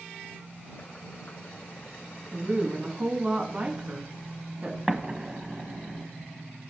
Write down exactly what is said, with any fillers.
Ooh, and a whole lot like her.